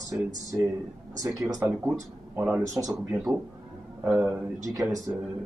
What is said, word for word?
C'est ceux qui restent à l'écoute. Voilà, le son ça coupe bientôt. Euh, je dis qu'elle reste euh,